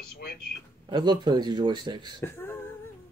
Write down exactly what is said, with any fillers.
Switch. I love playing with your joysticks.